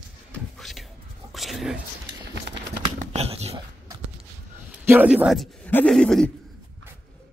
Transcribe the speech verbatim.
مشكلة مشكلة يا ناس. يلا ديفا يلا ديفا هادي هادي ديفا دي